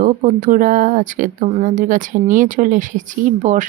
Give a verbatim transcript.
তো বন্ধুরা আজকে তোমাদের কাছে নিয়ে চলে এসেছি বর্ষা